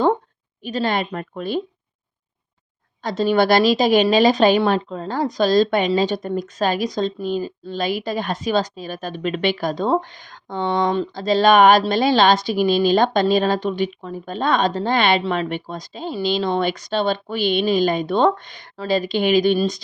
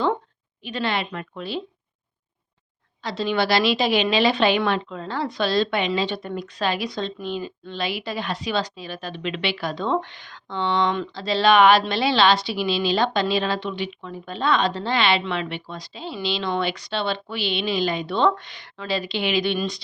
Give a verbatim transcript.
ಇದನ್ನು ಆ್ಯಡ್ ಮಾಡ್ಕೊಳ್ಳಿ. ಅದನ್ನ ಇವಾಗ ನೀಟಾಗಿ ಎಣ್ಣೆಲೇ ಫ್ರೈ ಮಾಡ್ಕೊಳ್ಳೋಣ. ಅದು ಸ್ವಲ್ಪ ಎಣ್ಣೆ ಜೊತೆ ಮಿಕ್ಸ್ ಆಗಿ ಸ್ವಲ್ಪ ನೀ ಲೈಟಾಗಿ ಹಸಿ ವಾಸನೆ ಇರುತ್ತೆ, ಅದು ಬಿಡಬೇಕದು. ಅದೆಲ್ಲ ಆದಮೇಲೆ ಲಾಸ್ಟಿಗೆ ಇನ್ನೇನಿಲ್ಲ, ಪನ್ನೀರನ್ನು ತುರಿದಿಟ್ಕೊಂಡಿದ್ವಲ್ಲ ಅದನ್ನು ಆ್ಯಡ್ ಮಾಡಬೇಕು ಅಷ್ಟೇ. ಇನ್ನೇನು ಎಕ್ಸ್ಟ್ರಾ ವರ್ಕು ಏನೂ ಇಲ್ಲ ಇದು. ನೋಡಿ ಅದಕ್ಕೆ ಹೇಳಿದ್ದು ಇನ್ಸ್ಟೆಂಟ್